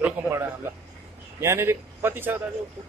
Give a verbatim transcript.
रकमबाट हामीलाई यहाँनिर कति छ दाजु?